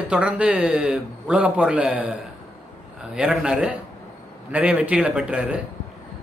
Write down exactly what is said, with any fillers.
தொடர்ந்து உலக போரில் இறங்கினாரு, நிறைய வெற்றிகளை பெற்றாரு.